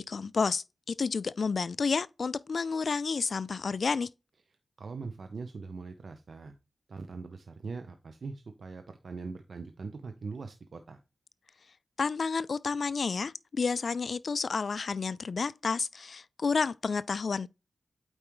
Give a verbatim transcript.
Kompos itu juga membantu ya untuk mengurangi sampah organik. Kalau manfaatnya sudah mulai terasa, tantangan terbesarnya apa sih supaya pertanian berkelanjutan tuh makin luas di kota? Tantangan utamanya ya, biasanya itu soal lahan yang terbatas, kurang pengetahuan